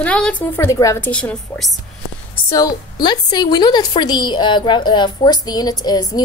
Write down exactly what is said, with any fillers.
So now let's move for the gravitational force. So let's say we know that for the uh, gra uh, force, the unit is